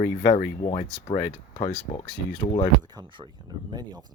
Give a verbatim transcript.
very, very widespread postbox used all over the country, and there are many of them.